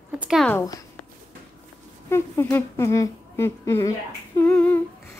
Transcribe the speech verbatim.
Let's go. Yeah.